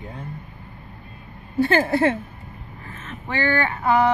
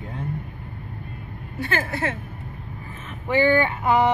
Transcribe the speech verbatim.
Again? We're uh